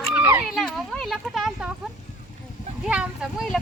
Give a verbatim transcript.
महिला महिला कुठं आलतो आपण घ्या आमचा महिला